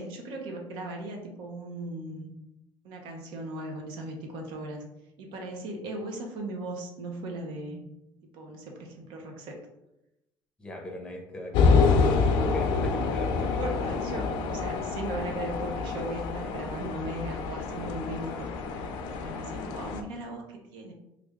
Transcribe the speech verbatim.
Yo creo que grabaría tipo un, una canción o algo en esas veinticuatro horas. Y para decir, eh, esa fue mi voz, no fue la de, tipo, no sé, por ejemplo, Roxette. Ya, pero nadie te va a creer que Bueno, yo, o sea, sí me van a creer porque yo voy a estar grabando mega o haciendo un vivo. Así, wow, mira la voz que tiene.